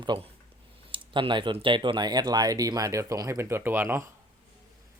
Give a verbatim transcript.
ตรงท่านไหนสนใจตัวไหนแอดไลน์ดีมาเดี๋ยวส่งให้เป็นตัวตัวเนาะ